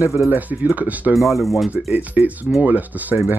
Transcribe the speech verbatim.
Nevertheless, if you look at the Stone Island ones, it's it's more or less the same. They